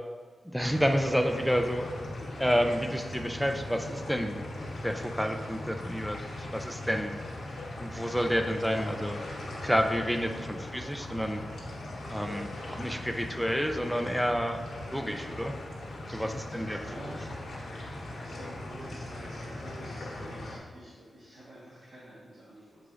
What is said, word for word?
dann, dann ist es auch wieder so, ähm, wie du es dir beschreibst, was ist denn der fokale Punkt des Universums? Was ist denn, wo soll der denn sein? Also klar, wir reden jetzt nicht von physisch, sondern ähm, auch nicht spirituell, sondern eher logisch, oder? So, was ist denn der Punkt?